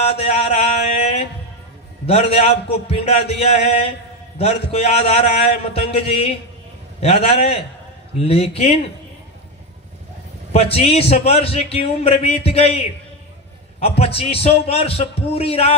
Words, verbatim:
आ रहा है, दर्द आपको पीड़ा दिया है, दर्द को याद आ रहा है मतंग जी, याद आ रहा है। लेकिन पच्चीस वर्ष की उम्र बीत गई, अब पच्चीसों वर्ष पूरी रात